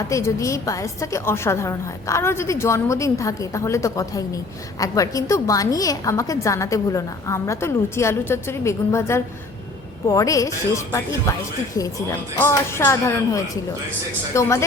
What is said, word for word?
তাতে যদি এই পায়েস থাকে অসাধারণ হয়। কারোর যদি জন্মদিন থাকে তাহলে তো কথাই নেই। একবার কিন্তু বানিয়ে আমাকে জানাতে ভুলো না। আমরা তো লুচি, আলু চচ্চড়ি, বেগুন ভাজার পরে শেষ পাতেই পায়েসটি খেয়েছিলাম, অসাধারণ হয়েছিল। তোমাদের